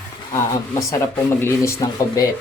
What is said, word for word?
uh, masarap po maglinis ng kubet.